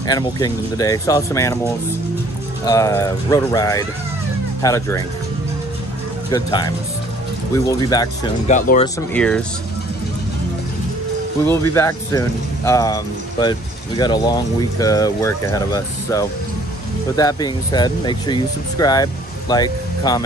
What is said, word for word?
Animal Kingdom today. Saw some animals, uh, rode a ride, had a drink. Good times. We will be back soon. Got Laura some ears. We will be back soon, um, but we got a long week of work ahead of us. So with that being said, make sure you subscribe, like, comment.